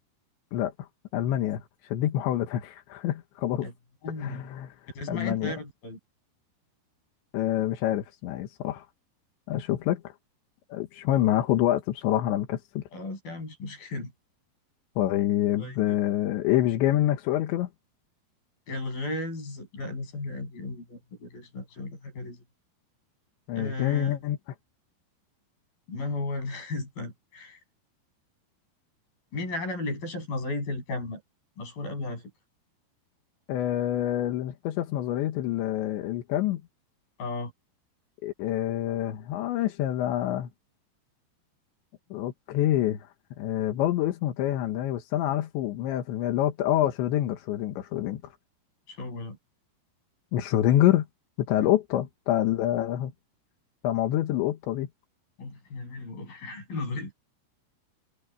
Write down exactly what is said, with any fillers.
لا، ألمانيا. مش هديك محاولة تانية. خلاص. ألمانيا. كانت اسمها إيه ألمانيا. طيب طيب؟ أه مش عارف اسمها ايه الصراحة. أشوف لك. مش مهم، هاخد وقت بصراحة، أنا مكسل. خلاص يعني مش مشكلة. طيب، طيب. أه ايه مش جاي منك سؤال كده؟ الغاز، لا ده سهل أوي أوي، لا ده بلاش، لا شغل حاجة رزق. أه جاي آه منك. ما هو ال- استنى. مين العالم اللي اكتشف نظرية الكم؟ مشهور أوي على فكرة. أه اللي اكتشف نظرية ال- الكم. اه. اه آه، ماشي ده. اوكي. أه برضه اسمه تايه عن دماغي، بس انا عارفه مية في المية، اللي هو بتاع اه شرودنجر شرودنجر شرودنجر. مش هو لا. مش شرودنجر. بتاع القطة، بتاع ال- بتاع معضلة القطة دي. يعني نظرية